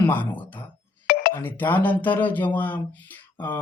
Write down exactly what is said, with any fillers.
मान होता. आणि त्यानंतर जेव्हा